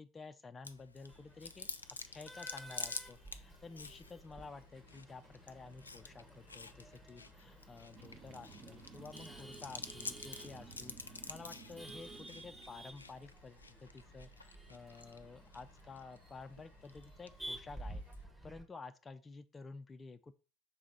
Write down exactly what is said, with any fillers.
त्या सणांबद्दल कुठेतरी एक आख्यायिका सांगणारा असतो. तर निश्चितच मला वाटतंय, की ज्या प्रकारे आम्ही पोशाख करतो जसं की अ, धोतर असू किंवा मग कुर्ता असू, टोपी असू. मला वाटतं हे कुठेतरी पारंपरिक पद्धतीचं अ, आजकाल पारंपरिक पद्धतीचा एक पोशाख आहे. परंतु आजकालची जी तरुण पिढी आहे कुठ